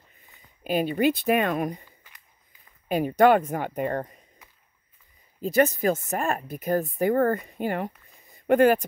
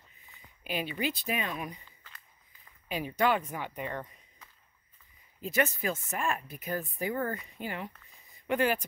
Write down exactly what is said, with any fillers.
and you reach down and your dog's not there, you just feel sad because they were, you know, whether that's a